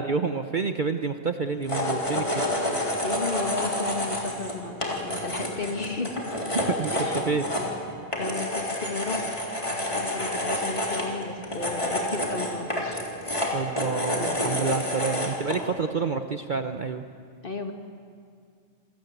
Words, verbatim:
يوم فينك يا بنتي مختفية ليه اليومين دول فينك كده؟ لحقتني كنت فين؟ الله الحمد لله على السلامة انت بقالك فترة طويلة ما رحتيش فعلا. ايوه ايوه